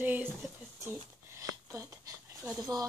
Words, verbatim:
Today is the fifteenth, but I forgot the vlog.